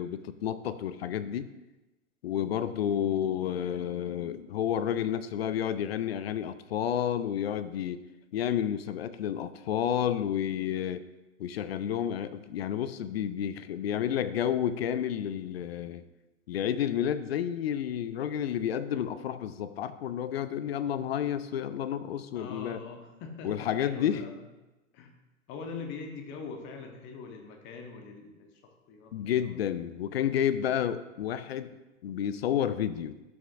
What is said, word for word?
وبتتنطط والحاجات دي. وبرضه هو الراجل نفسه بقى بيقعد يغني اغاني اطفال، ويقعد ي- يعمل مسابقات للاطفال وي- ويشغل لهم أغ- يعني بص بي بي بيعمل لك جو كامل لل- لعيد الميلاد، زي الراجل اللي بيقدم الافراح بالظبط. عارفه اللي هو بيقعد يقول لي يلا نهيص ويلا نرقص وال- اه والحاجات دي. ايوه، هو ده اللي بيدي جو فعلا حلو للمكان وللشخصيات. جدا. وكان جايب بقى واحد بيصور فيديو